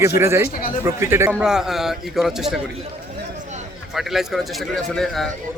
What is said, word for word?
ফিরে যাই প্রকৃতিটা আমরা ই করার চেষ্টা করি, ফার্টিলাইজ করার চেষ্টা করি আসলে।